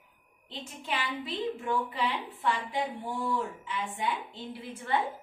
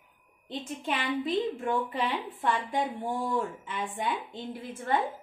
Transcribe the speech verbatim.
It can be broken furthermore as an individual